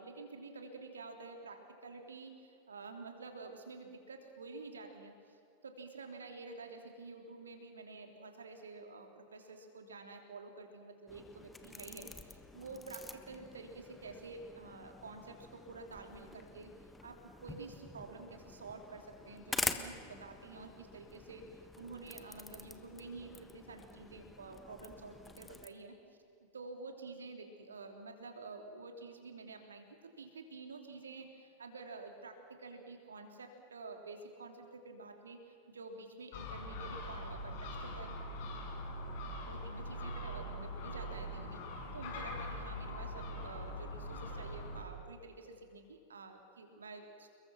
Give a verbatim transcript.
लेकिन फिर भी कभी कभी क्या होता है प्रैक्टिकलिटी मतलब उसमें भी दिक्कत हो ही जाती है। तो तीसरा मेरा ये रहता है जैसे कि यूट्यूब में भी मैंने बहुत सारे ऐसे प्रोफेसर्स को जाना है, फॉलो करती हूँ। मतलब एक प्रोफेसर है है, वो प्रैक्टिकल तरीके से कैसे कॉन्सेप्ट को पूरा तालमेल करके आप कोई भी इसकी प्रॉब्लम कैसे सॉल्व कर सकते हैं वो बताती हैं। और किस तरीके से उन्होंने अ, मतलब यूट्यूब में ही इतनी सारी चीज़ें प्रॉब्लम सॉल्व करके बताई है। तो वो चीज़ें देखी अ, मतलब अ, वो चीज़ भी मैंने अप्लाई की। तो तीसरे तीनों चीज़ें अगर प्रैक्टिकलिटी कॉन्सेप्ट बेसिक कॉन्सेप्ट की फिर बात में जो बीच में इंटरमीडिएट टेक्निकल ये तीनों चीज़ें अगर अ, हो जाता है घर में, तो मुझे लगता है कि हाँ, मेरे पास अब अ, जो रिसोर्सेज चाहिए अ, पूरी तरीके से सीखने की अ, कि मैं